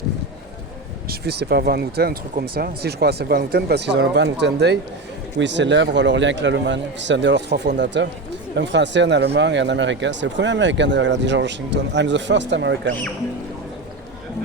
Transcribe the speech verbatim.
Je sais plus si c'est pas Van Houten, un truc comme ça. Si, je crois que c'est Van Houten parce qu'ils ont le Van Houten Day où ils célèbrent leur lien avec l'Allemagne. C'est un de leurs trois fondateurs. Un français, un allemand et un américain. C'est le premier américain d'ailleurs, il a dit George Washington. I'm the first American.